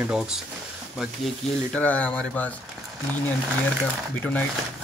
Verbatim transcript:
Dogs. बाकी एक ये लीटर आया हमारे पास क्लीन एंड क्लियर का बिटोनाइट